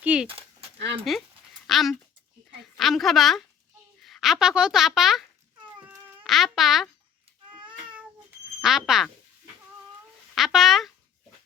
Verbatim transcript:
কি আম আম আম খাবা আপা কও তো আপা আপা আপা আপা